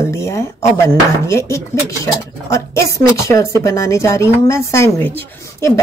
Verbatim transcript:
दिया है और बना रही है एक मिक्सचर, और इस मिक्सचर से बनाने जा रही हूँ मैं सैंडविच। ये